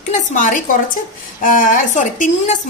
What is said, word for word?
thickness മാറി കുറച്ച് sorry thickness